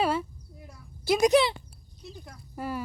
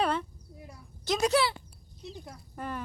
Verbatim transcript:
కిందికి